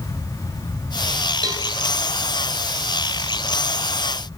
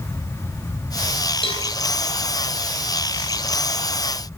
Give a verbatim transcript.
(no speech)